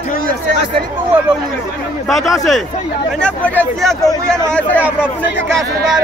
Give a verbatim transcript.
But I say,